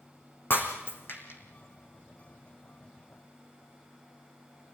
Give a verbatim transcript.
(no speech)